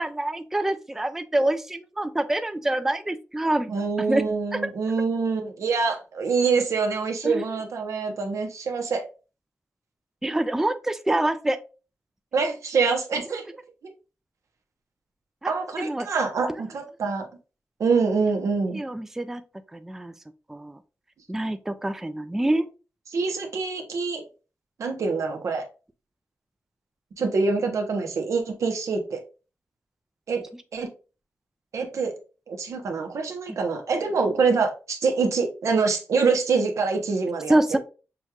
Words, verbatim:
がないから調べて美味しいものを食べるんじゃないですかみうたいなね。ーん、うーん。いや、いいですよね、美味しいもの食べるとね、幸せ。いや、で、ほんと幸せ。ね、幸せ。あ、こあ、でも、れか。あ、わかった。うんうんうん。いいお店だったかな、そこ。ナイトカフェのね。チーズケーキ、なんて言うんだろう、これ。ちょっと読み方わかんないし、イーティーシー って。え、きえ、えって、違うかなこれじゃないかなえ、でもこれだ。しちいちあの、し夜しちじからいちじまでやそうそう。ってる。